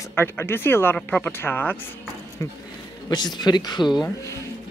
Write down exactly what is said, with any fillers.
I, I do see a lot of purple tags, which is pretty cool.